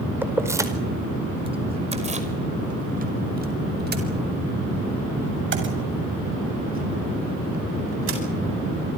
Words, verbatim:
(no speech)